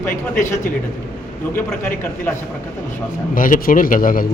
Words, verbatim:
किंवा देशाची लीडर योग्य प्रकारे करतील अशा प्रकारचा विश्वास आहे. भाजप सोडेल का जागा?